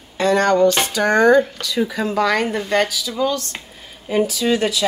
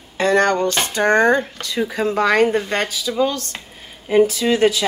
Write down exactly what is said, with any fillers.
And I will stir to combine the vegetables into the